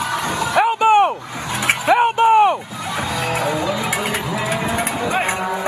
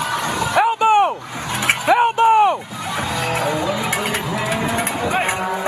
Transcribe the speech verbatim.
Elbow! Elbow!